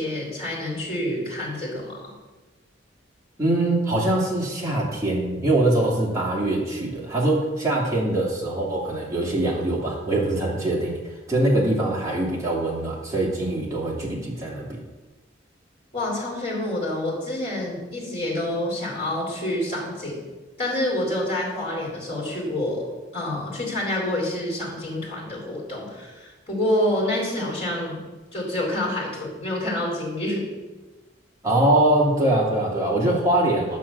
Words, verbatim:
也才能去看这个吗？嗯，好像是夏天，因为我那时候是八月去的。他说夏天的时候可能有一些洋流吧，我也不是很确定。就那个地方的海域比较温暖，所以鲸鱼都会聚集在那边。哇，超羡慕的！我之前一直也都想要去赏鲸，但是我只有在花莲的时候去过，呃，去参加过一次赏鲸团的活动。不过那一次好像就只有看到海豚，没有看到鲸鱼。哦，对啊，对啊，对啊，我觉得花莲哦，